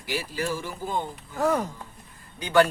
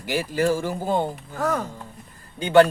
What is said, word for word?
cái lửa uống bung đi bần